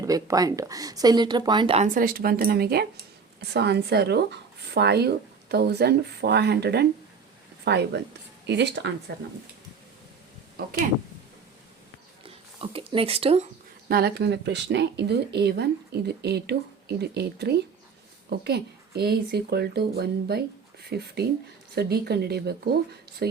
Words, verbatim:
ಬೇಕು point. So ಇಲ್ಲಿಟ್ಟರೆ point answer ಎಷ್ಟು ಬಂತು ನಮಗೆ? So answer five thousand five hundred and five ಬಂತು. ಇದಿಷ್ಟು ಆನ್ಸರ್ ನಮಗೆ. ಓಕೆ ಓಕೆ ನೆಕ್ಸ್ಟು ನಾಲ್ಕನೇ ಪ್ರಶ್ನೆ. ಇದು ಎ ಒನ್, ಇದು ಎ ಟು, ಇದು A three. Okay, A is equal to one by fifteen. So D ಕಂಡುಹಿಡಿಯಬೇಕು. ಸೊ